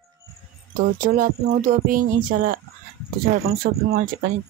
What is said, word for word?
तो चलो आप हूँ तो अभी इंशाल्लाह तो झारखंड शॉपिंग मॉल चेक